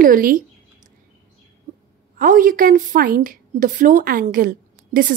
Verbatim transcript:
Similarly, how you can find the flow angle. This is